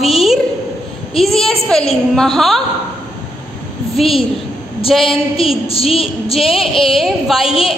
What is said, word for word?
Veer, easiest spelling Mahavir. Jayanti, ji J A Y A